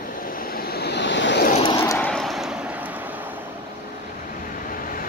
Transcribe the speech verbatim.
(no speech)